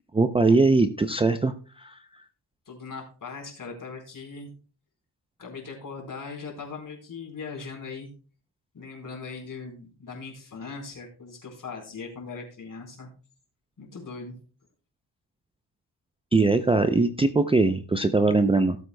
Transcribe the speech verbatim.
Opa, e aí, tudo certo? Tudo na paz, cara. Eu tava aqui, acabei de acordar e já tava meio que viajando aí, lembrando aí de, da minha infância, coisas que eu fazia quando era criança. Muito doido. E é, cara, e tipo o que você tava lembrando?